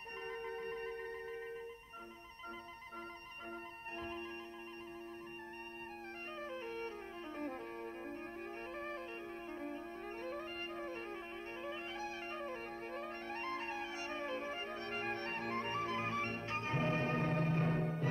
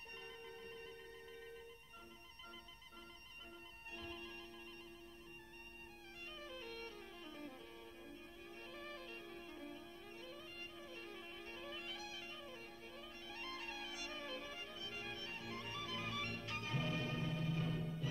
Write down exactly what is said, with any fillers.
(no speech)